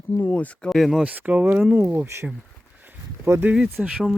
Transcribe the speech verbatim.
Ну ось, ось сковернув, в общем. Подивіться, що ми